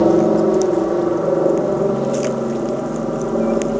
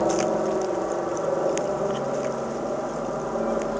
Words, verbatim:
(no speech)